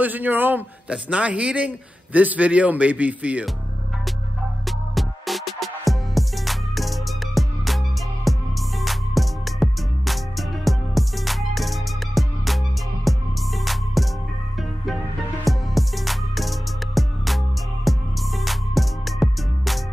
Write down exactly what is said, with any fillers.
in your home that's not heating, this video may be for you.